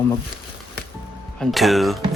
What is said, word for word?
mag two